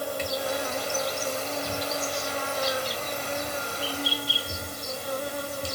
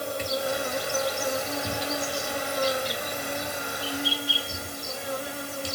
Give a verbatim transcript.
(no speech)